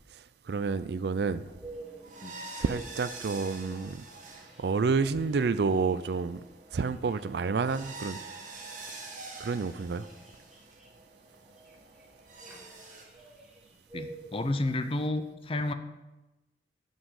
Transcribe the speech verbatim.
그러면 이거는 살짝 좀 어르신들도 좀 사용법을 좀 알만한 그런 그런 용품인가요? 네, 어르신들도 사용할